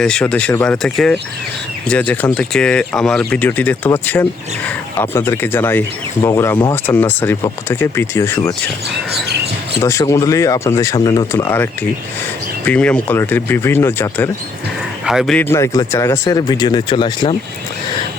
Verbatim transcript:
দেশ ও দেশের বাইরে থেকে যে যেখান থেকে আমার ভিডিওটি দেখতে পাচ্ছেন আপনাদেরকে জানাই বগুড়া মহাস্থান নার্সারির পক্ষ থেকে প্রীতীয় শুভেচ্ছা। দর্শক মণ্ডলী, আপনাদের সামনে নতুন আরেকটি প্রিমিয়াম কোয়ালিটির বিভিন্ন জাতের হাইব্রিড নারকেলের চারা গাছের ভিডিও নিয়ে চলে আসলাম।